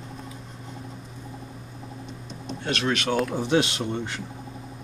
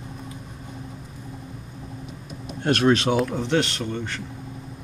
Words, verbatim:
as a result of this solution.